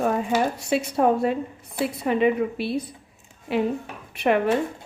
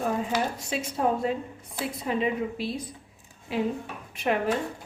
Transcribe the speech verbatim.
So I have six thousand six hundred rupees in travel